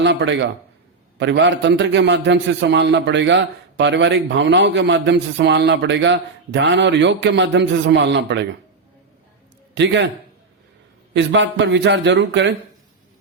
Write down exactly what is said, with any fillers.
संभालना पड़ेगा, परिवार तंत्र के माध्यम से संभालना पड़ेगा, पारिवारिक भावनाओं के माध्यम से संभालना पड़ेगा, ध्यान और योग के माध्यम से संभालना पड़ेगा। ठीक है, इस बात पर विचार जरूर करें।